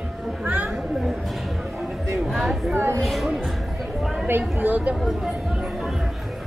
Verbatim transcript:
veintidós de junio.